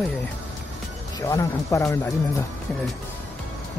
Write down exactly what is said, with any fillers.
예, 시원한 강바람을 맞으면서 예,